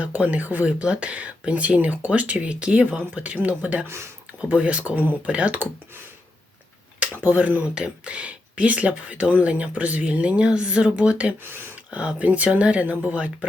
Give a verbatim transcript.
законних виплат пенсійних коштів, які вам потрібно буде в обов'язковому порядку повернути. Після повідомлення про звільнення з роботи пенсіонери набувають